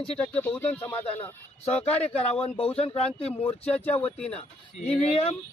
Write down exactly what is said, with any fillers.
ऐंशी टक्के बहुजन समाजानं सहकार्य करावं. बहुजन क्रांती मोर्चाच्या वतीनं ईव्हीएम